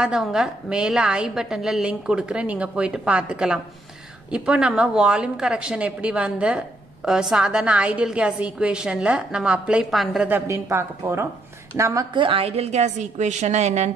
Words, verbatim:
அதவங்க மேல ஐ பட்டன்ல லிங்க் கொடுக்கிறேன், நீங்க போயிட்டு பார்த்துக்கலாம். இப்போ நம்ம வால்யூம் கரெக்ஷன் எப்படி வந்து சாதாரண ஐடியல் கேஸ் ஈக்குவேஷன்ல நம்ம அப்ளை பண்றது அப்படின்னு பார்க்க போறோம். நமக்கு ஐடியல் கேஸ் ஈக்குவேஷன் என்னன்னு